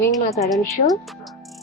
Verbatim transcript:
Matarım şu.